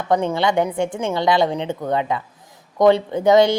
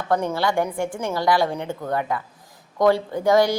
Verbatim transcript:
അപ്പം നിങ്ങൾ അതനുസരിച്ച് നിങ്ങളുടെ അളവിന് എടുക്കുക കേട്ടോ. കോൽ ഇതെല്ലാം